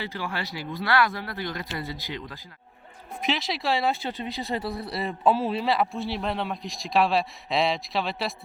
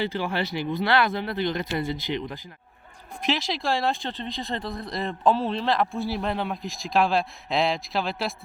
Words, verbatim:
Trochę śniegu znalazłem, dlatego recenzja dzisiaj uda się na... W pierwszej kolejności oczywiście sobie to e, omówimy, a później będą jakieś ciekawe, e, ciekawe testy